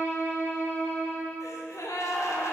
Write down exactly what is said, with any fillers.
(no speech)